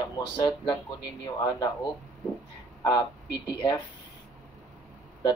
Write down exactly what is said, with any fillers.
Moset lang ko ninyo ana og uh, P D F that